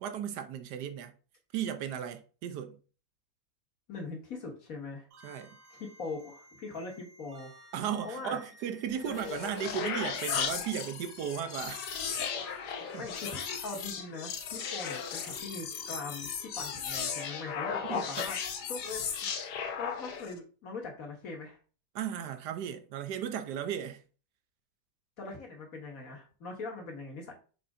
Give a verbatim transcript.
ว่าต้องเป็นสัตว์หนึ่งชนิดเนี่ยพี่จะเป็นอะไรที่สุดหนึ่งที่สุดใช่ไหมใช่ฮิปโปพี่เขาเรียกฮิปโปอ้าวคือคือที่พูดมาก่อนหน้านี้คือไม่ได้อยากเป็นแต่ว่าพี่อยากเป็นฮิปโปมากกว่าไม่คือเอาจริงๆนะฮิปโปเนี่ยเป็นสัตว์ที่มีกรามที่ปันแข็งแรงใช่ไหมหมายความว่าสามารถทุกเรื่องเราเราเคยเรารู้จักจระเข้ไหมอ่าครับพี่จระเข้รู้จักอยู่แล้วพี่จระเข้เนี่ยมันเป็นยังไงอะน้องคิดว่ามันเป็นยังไงนิสัย